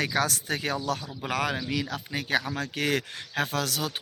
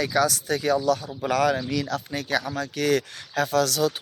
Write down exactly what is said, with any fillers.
এই কাজ থেকে আল্লাহ রাব্বুল আলামিন আপনাকে আমাকে হেফাজত